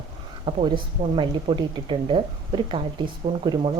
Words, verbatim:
അപ്പോൾ ഒരു സ്പൂൺ മല്ലിപ്പൊടി ഇട്ടിട്ടുണ്ട്, ഒരു കാൽ ടീസ്പൂൺ കുരുമുളക്